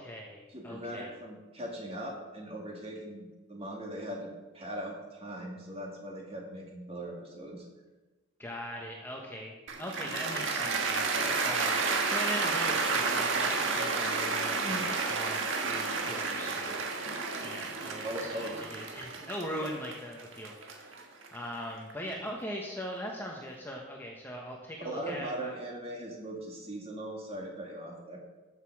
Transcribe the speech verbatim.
Okay, to prevent okay. from catching up and overtaking the manga, they had to pad out the time, so that's why they kept making filler episodes. Got it. Okay. Okay, that makes sense then. Um, so then I know it's like a little bit of spoilers, so yeah, I'll, I'll avoid it. It'll ruin like the appeal. Um, but yeah, okay, so that sounds good. So okay, so I'll take a A look lot of at modern uh, anime has moved to seasonal. Sorry to cut you off there.